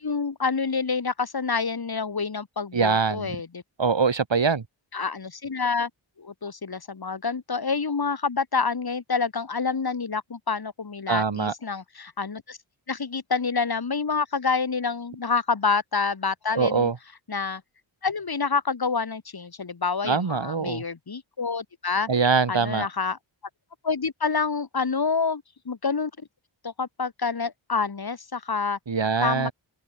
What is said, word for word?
Yung ano nila, eh, nakasanayan nilang way ng pagboto, 'Yan. eh, 'di Oo, isa pa 'yan. Naaano sila, uuto sila sa mga gan'to. Eh, yung mga kabataan ngayon talagang alam na nila kung paano Tama. kumilatis ng ano, ta's nakikita nila na may mga kagaya nilang nakakabata bata rin Oo. na alam mo yun, nakakagawa ng change. Halimbawa, yung Tama, mga oo. Mayor Vico, 'di ba? Ayan, Ano, tama. naka puwede palang ano, mag gano'n kapagka na honest saka tama 'Yan.